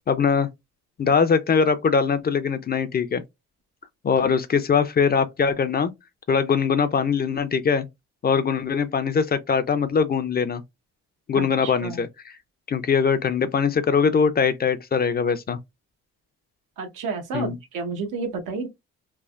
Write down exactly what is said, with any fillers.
अपना डाल सकते हैं अगर आपको डालना है तो, लेकिन इतना ही ठीक है। और उसके सिवा फिर आप क्या करना, थोड़ा गुनगुना पानी लेना, ठीक है। और गुनगुने पानी से सख्त आटा मतलब गूंद लेना, गुनगुना पानी अच्छा। से। क्योंकि अगर ठंडे पानी से करोगे तो वो टाइट टाइट सा रहेगा वैसा। अच्छा, ऐसा होता हम्म। है क्या? मुझे तो ये पता ही।